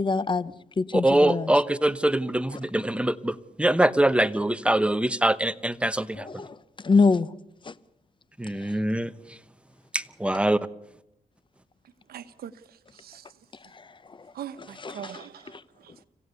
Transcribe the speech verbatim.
Add Oh, okay. So, so the the move the, the, the, you know, I thought like they'll reach out, they'll reach out any, anytime something happens. No. Hmm. Wow. My God. Oh my God.